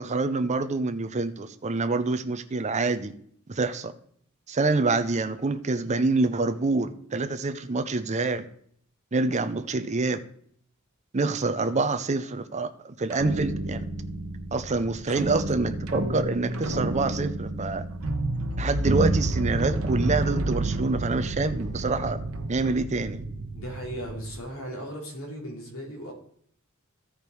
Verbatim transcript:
خرجنا برضه من يوفنتوس، قلنا برضه مش مشكلة عادي بتحصل. السنة اللي بعديها نكون كسبانين ليفربول ثلاثة صفر في ماتش الذهاب، نرجع ماتش الإياب نخسر أربعة صفر في الأنفيلد. يعني أصلا مستحيل أصلا إنك تفكر إنك تخسر أربعة صفر. فلحد دلوقتي السيناريوهات كلها ضد برشلونة، فأنا مش فاهم بصراحة نعمل إيه تاني. دي حقيقة، بس الصراحة يعني أغرب سيناريو بالنسبة لي